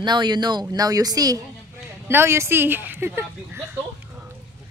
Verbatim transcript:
Now you know. Now you see. Now you see.